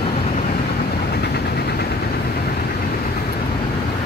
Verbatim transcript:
(no speech)